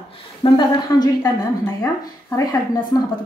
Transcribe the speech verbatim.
من بعد راح نجي للامام هنايا. رايحه البنات نهبط